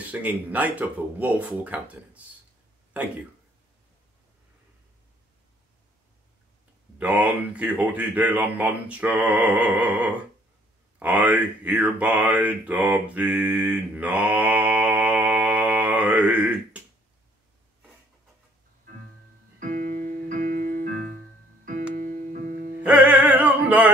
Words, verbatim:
singing Night of the Woeful Countenance. Thank you. Don Quixote de la Mancha, I hereby dub thee knight. Hail, knight!